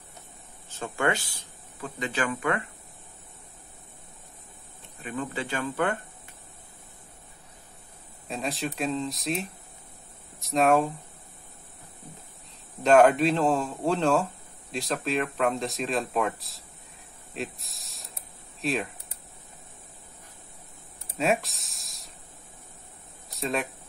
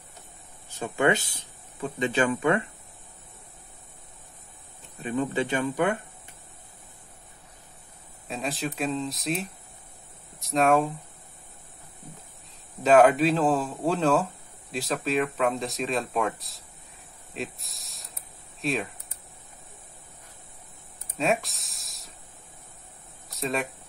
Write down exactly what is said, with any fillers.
So first, put the jumper, remove the jumper, and as you can see, it's now the Arduino Uno disappear from the serial ports. It's here. Next, select